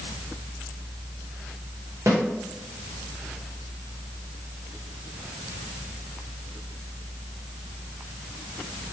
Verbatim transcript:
(no speech)